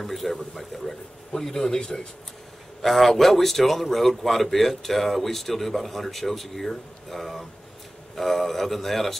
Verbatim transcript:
ever to make that record. What are you doing these days? Uh, well, we're still on the road quite a bit. Uh, we still do about one hundred shows a year. Um, uh, other than that, I